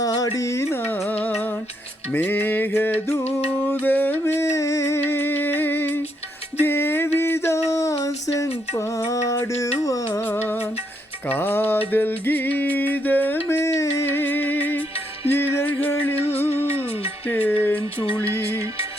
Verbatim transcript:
ஆடினான் மேகதூதமே தேவிதாசன் பாடுவான் காதல் கீதமே இதழ்களில் தேன் துளி